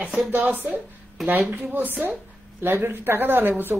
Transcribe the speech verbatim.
asset দেওয়া আছে, liability বলছে, লাইবিলিটি টাকা দেওয়া লাগে বলছে